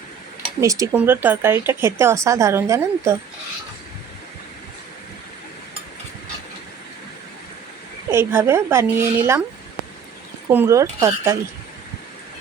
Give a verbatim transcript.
মিষ্টি কুমড়োর তরকারিটা খেতে অসাধারণ, জানেন তো। এইভাবে বানিয়ে নিলাম কুমড়োর তরকারি।